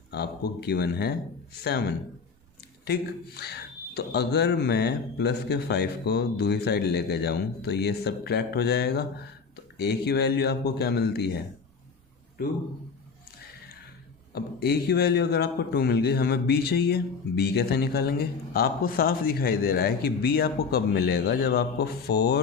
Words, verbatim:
आपको गिवन है सेवन। ठीक, तो अगर मैं प्लस के फाइव को दूसरी साइड लेके जाऊं तो ये सब्ट्रैक्ट हो जाएगा, तो ए की वैल्यू आपको क्या मिलती है, टू। अब ए की वैल्यू अगर आपको टू मिल गई, हमें बी चाहिए, बी कैसे निकालेंगे। आपको साफ दिखाई दे रहा है कि बी आपको कब मिलेगा, जब आपको फोर